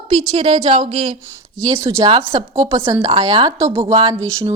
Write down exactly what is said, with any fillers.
पीछे रह जाओगे। ये सुझाव सबको पसंद आया तो भगवान विष्णु